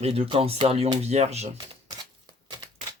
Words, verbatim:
et de Cancer, Lion, Vierge.